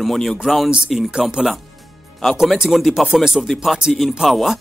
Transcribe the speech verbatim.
ceremonial grounds in Kampala. Uh, commenting on the performance of the party in power,